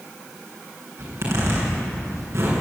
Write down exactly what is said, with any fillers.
(no speech)